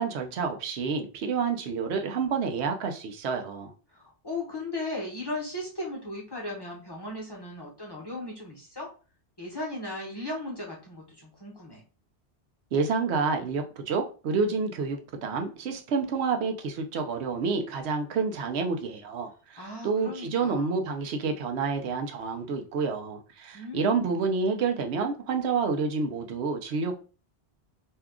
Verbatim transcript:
절차 없이 필요한 진료를 한 번에 예약할 수 있어요. 어, 근데 이런 시스템을 도입하려면 병원에서는 어떤 어려움이 좀 있어? 예산이나 인력 문제 같은 것도 좀 궁금해. 예산과 인력 부족, 의료진 교육 부담, 시스템 통합의 기술적 어려움이 가장 큰 장애물이에요. 아, 또 기존 업무 그러겠다. 방식의 변화에 대한 저항도 있고요. 이런 음. 부분이 해결되면 환자와 의료진 모두 진료